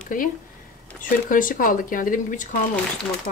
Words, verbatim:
Şöyle karışık aldık yani. Dediğim gibi hiç kalmamıştı makarna.